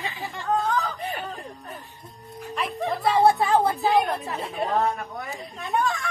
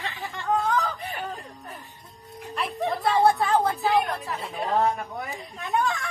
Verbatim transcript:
Ay, what's out, what's out, what's out, what's out. Ano, ako eh. Ano,